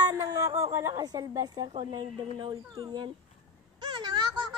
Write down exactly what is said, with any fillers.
Nangako ka na kasal basta ko na yung ulti niyan. Hmm, nangako ka.